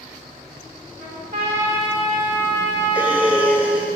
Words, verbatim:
(no speech)